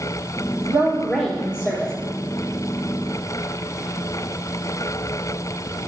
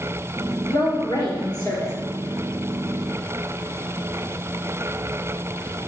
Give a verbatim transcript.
No grain service.